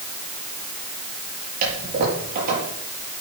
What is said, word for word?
(no speech)